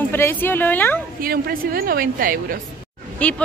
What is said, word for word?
¿Un precio, Lola? Tiene un precio de noventa euros. ¿Y por